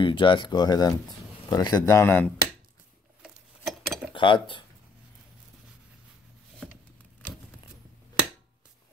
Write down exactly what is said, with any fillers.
You just go ahead and press it down and cut.